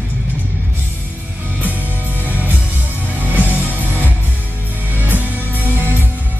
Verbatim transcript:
(no speech)